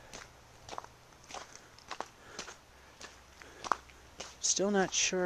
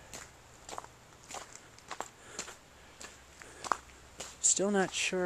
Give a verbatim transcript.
Still not sure